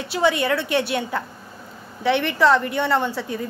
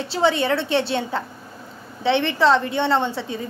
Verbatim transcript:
ಹೆಚ್ಚುವರಿ ಎರಡು K G ಅಂತ. ದಯವಿಟ್ಟು ಆ ವಿಡಿಯೋನ ಒಂದು ಸತಿ